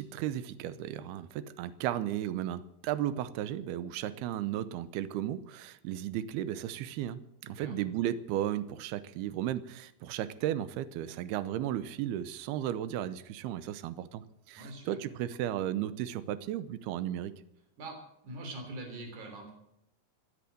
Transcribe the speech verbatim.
C'est très efficace d'ailleurs, hein. En fait, un carnet ou même un tableau partagé, bah, où chacun note en quelques mots les idées clés, bah, ça suffit, hein. En fait, des bullet points pour chaque livre ou même pour chaque thème, en fait, euh, ça garde vraiment le fil sans alourdir la discussion et ça, c'est important. Ouais, Toi, super. tu préfères euh, noter sur papier ou plutôt en numérique? Bah, moi, je suis un peu de la vieille école, hein.